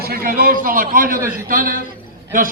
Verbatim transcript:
Segadors de la colla de gitanes